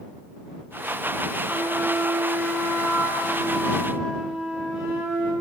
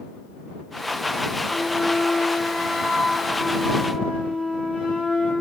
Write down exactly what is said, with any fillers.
(no speech)